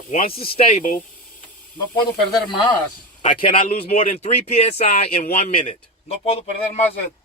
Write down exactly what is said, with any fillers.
Once it's stable, no puedo perder más. I cannot lose more than three P S I in one minute. No puedo perder más de